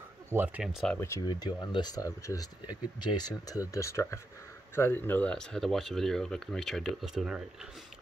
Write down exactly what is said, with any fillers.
left hand side, which you would do on this side, which is adjacent to the disk drive. So I didn't know that, so I had to watch the video real quick to make sure I was doing it right.